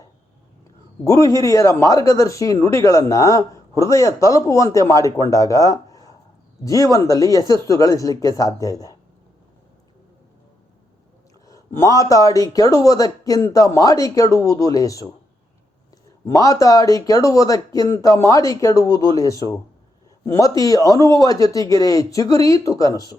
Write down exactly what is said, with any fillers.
ಗುರು ಹಿರಿಯರ ಮಾರ್ಗದರ್ಶಿ ನುಡಿಗಳನ್ನು ಹೃದಯ ತಲುಪುವಂತೆ ಮಾಡಿಕೊಂಡಾಗ ಜೀವನದಲ್ಲಿ ಯಶಸ್ಸು ಗಳಿಸಲಿಕ್ಕೆ ಸಾಧ್ಯ ಇದೆ. ಮಾತಾಡಿ ಕೆಡುವುದಕ್ಕಿಂತ ಮಾಡಿ ಕೆಡುವುದು ಲೇಸು. ಮಾತಾಡಿ ಕೆಡುವುದಕ್ಕಿಂತ ಮಾಡಿ ಕೆಡುವುದು ಲೇಸು. ಮತಿ ಅನುಭವ ಜೊತೆಗಿರೆ ಚಿಗುರೀತು ಕನಸು.